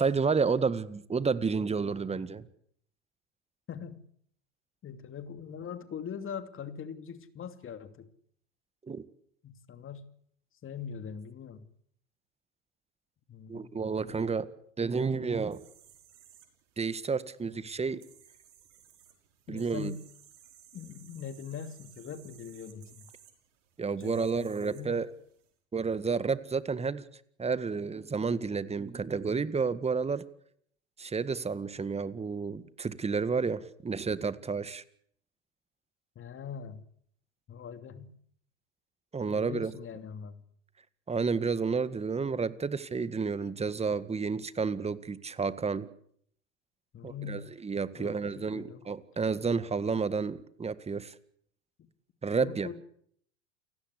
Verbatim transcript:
Saydı var ya o da o da birinci olurdu bence. Demek onlar artık oluyorsa artık kaliteli müzik çıkmaz ki artık. İnsanlar sevmiyor beni bilmiyorum. Hmm. Vallahi kanka dediğim gibi ya değişti artık müzik şey E sen bilmiyorum. ne dinlersin ki? Rap mi dinliyordun sen? Ya bu aralar rap'e bu arada rap zaten her her zaman dinlediğim kategori. Bu, bu aralar şeye de sarmışım ya bu türküler var ya Neşet Ertaş. Ha, vay be. Onlara biraz Dinliyorsun yani onlar. aynen biraz onları dinliyorum. Rap'te de şey dinliyorum. Ceza bu yeni çıkan Blok üç Hakan. O Hmm. biraz iyi yapıyor. En Yok azından bilmiyorum. o- en azından havlamadan yapıyor. Rap O, ya. o